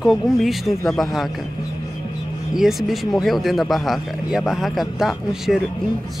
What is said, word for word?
ficou algum bicho dentro da barraca. E esse bicho morreu dentro da barraca. E a barraca tá um cheiro